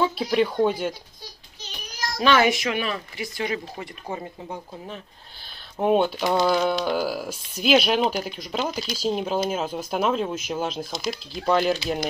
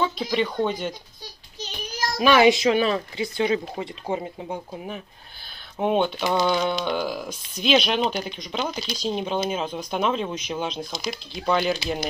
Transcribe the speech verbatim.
Фотки приходят. На, еще на. Крестья рыбу ходит, кормит на балкон. На. Вот. Свежая нота. Я такие уже брала, такие синие не брала ни разу. Восстанавливающие влажные салфетки, гипоаллергенные.